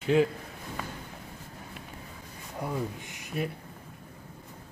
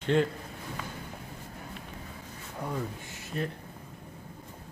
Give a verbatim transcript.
Shit. Holy shit.